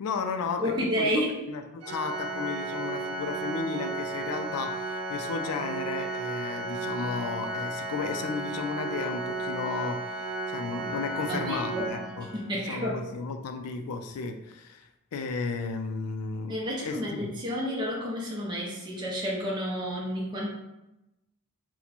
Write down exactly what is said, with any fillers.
No, no, no, perché poi Orchidei. viene associata come diciamo una figura femminile, anche se in realtà il suo genere, eh, diciamo, eh, siccome essendo diciamo una dea un pochino, cioè, non, non è confermato, Ambiguo. ecco, diciamo così, Ecco. molto ambiguo, sì. E Ehm, invece e come sì. edizioni loro come sono messi? Cioè scelgono ogni quanto